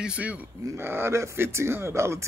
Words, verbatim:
You see, nah, that fifteen hundred dollar